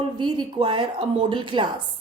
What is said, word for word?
we require a model class.